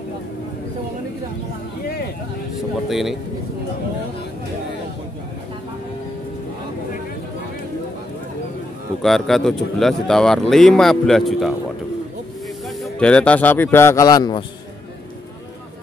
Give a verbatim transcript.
Seperti ini. Buka harga tujuh belas, ditawar lima belas juta. Waduh. Delta sapi bakalan, Mas.